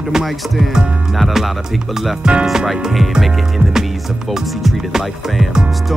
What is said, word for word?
The mic stand. Not a lot of paper left in his right hand, making enemies of folks he treated like fam.